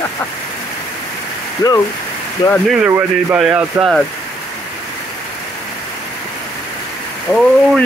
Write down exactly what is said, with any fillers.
So, but I knew there wasn't anybody outside. Oh,